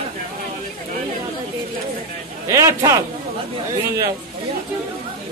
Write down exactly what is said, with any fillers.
ए अच्छा